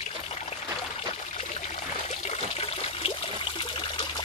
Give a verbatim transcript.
(no speech)